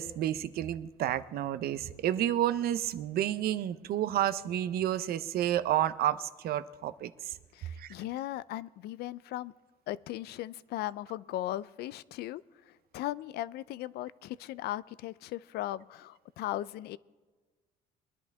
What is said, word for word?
is basically back nowadays. Everyone is bringing two hours videos essay on obscure topics. Yeah, and we went from attention spam of a goldfish to tell me everything about kitchen architecture from one thousand.